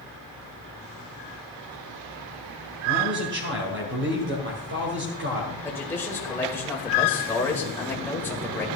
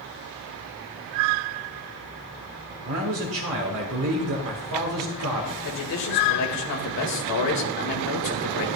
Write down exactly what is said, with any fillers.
When I was a child, I believed that my father's garden. The traditions, collection of the best stories and anecdotes of the great